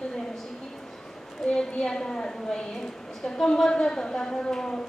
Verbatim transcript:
दिया था दवाई है, इसका कम दर्द होता था तो